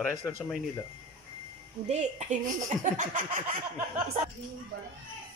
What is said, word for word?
Parehas lang sa Maynila. Hindi. Isa.